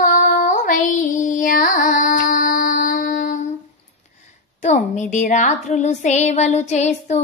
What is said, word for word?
పోవయ్యా. తొమ్మిది రాత్రులు సేవలు చేస్తూ